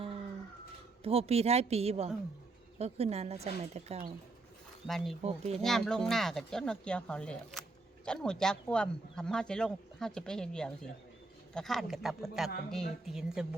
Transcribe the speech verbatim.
โหปีท้ายปีบ่ก็คือนั้นแล้วสมัยแต่เก่าบ้านนี้โหปีงามลงหน้ากับเจ้านักเกี่ยวเขาแล้วจนหูจักคว่ำคำเฮาสิลงเฮาจะไปเฮ็ดเวียกสิกระข้านกระตับกระตักกันดีตีนจะ